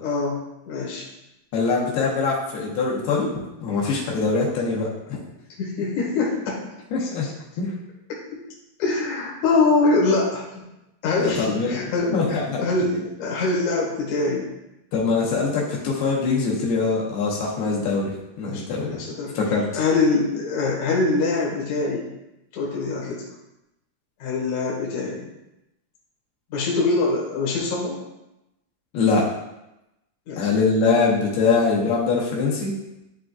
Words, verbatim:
اه ماشي. اللاعب بتاعي بيلعب في الدوري الإيطالي. هو مفيش حاجة دوريات تانية بقى. اه لا. هل طب هل هل هل اللاعب بتاعي. طب ما أنا سألتك في التوب فايف ليجز قلت لي اه اه صح ناقص دوري ناقص دوري. يا ساتر. افتكرت. هل ال... هل اللاعب بتاعي أنت قلت لي اتلتيكو. هل اللاعب بتاعي بشرته بيضاء ولا بشرته سمراء؟ لا. لا. هل اللاعب بتاعي بيلعب دوري فرنسي؟